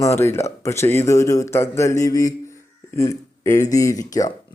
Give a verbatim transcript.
അറിയില്ല, പക്ഷെ ഇതൊരു തങ്കലിപി എഴുതിയിരിക്കാം.